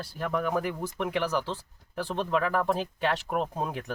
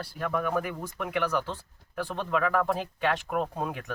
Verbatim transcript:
ह्या भागामध्ये ऊस पण केला जातोच, त्यासोबत बटाटा आपण हे कॅश क्रॉप म्हणून घेतलं